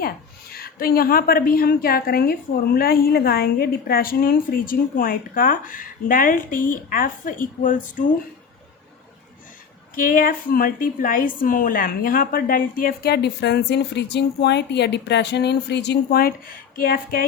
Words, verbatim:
है। तो यहाँ पर भी हम क्या करेंगे, फॉर्मूला ही लगाएंगे डिप्रेशन इन फ्रीजिंग पॉइंट का, del T F equals to के एफ मल्टीप्लाई स्मॉल एम। यहाँ पर डेल टी एफ क्या, डिफरेंस इन फ्रीजिंग पॉइंट या डिप्रेशन इन फ्रीजिंग पॉइंट, के एफ क्या